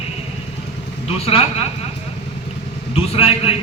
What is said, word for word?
दुसरा दुसरा एक